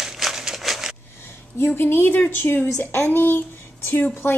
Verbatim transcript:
You can either choose any two play